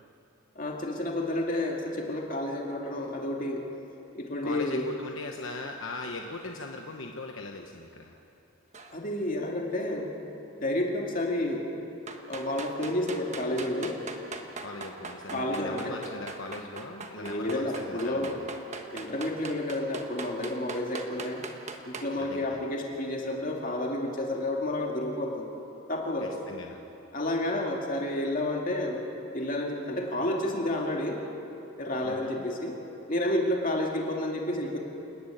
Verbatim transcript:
ఆ! చిన్న చిన్న గుద్దలంటే అసలు చెప్పులుకి కాళ్ళు ఎరగొట్టడం అదోటి. ఇటువంటి కాలేజ్ ఎగ్గొట్టడం అంటే అసలా ఆ ఎగ్గొట్టిన సందర్భం మీ ఇంట్లో వాళ్ళకి ఎలా తెలిసిందిక్కడ? అది ఎలాగంటే డైరెక్ట్‌గా ఒకసారి ఆహ్, వాళ్ళు ఫోన్ చేసారన్నమాట కాలేజోళ్ళు. కాలేజ్‌కి ఫోన్ చేసారా? మీ కాలేజోళ్ళు నెంబర్ మార్చారా కాలేజ్‌లో? నా నెంబర్ లేదండి మారిస్తే అప్పట్లో కొడతాను. ఇంటర్మీడియేట్ లెవెల్ కదండీ! అప్పుడు మన దగ్గర మొబైల్స్ ఎక్కడున్నాయి? ఇంట్లో మనకి అదే. అప్లికేషన్ ఫిల్ చేసినప్పుడు ఫాదర్ లింక్ ఇచ్చేస్తారు కాబట్టి మనం అక్కడ దొరికిపోతాం. తప్పదు. ఖచ్చితంగాను. అలాగా ఒకసారి ఎళ్ళామంటే ఎళ్ళానని అంటే కాలొచ్చేసింది ఆల్రెడీ. రాలేదని చెప్పేసి. నేనేమో ఇంట్లో కాలేజ్‌కెళ్ళిపోతున్నానని చెప్పేసి ఎళ్ళిపోయాను.